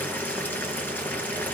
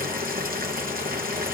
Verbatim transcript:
(no speech)